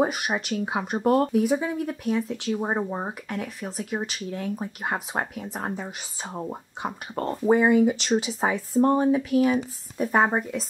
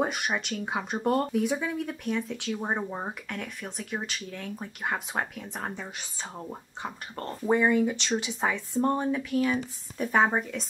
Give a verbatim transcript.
stretchy and comfortable. These are going to be the pants that you wear to work and it feels like you're cheating, like you have sweatpants on. They're so comfortable. Wearing true to size small in the pants. The fabric is